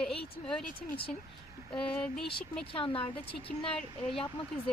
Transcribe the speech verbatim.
Eğitim, öğretim için değişik mekanlarda çekimler yapmak üzere